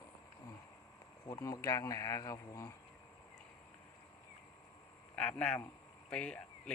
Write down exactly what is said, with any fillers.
โคตรมักยางหนาครับผมอาบน้ำไป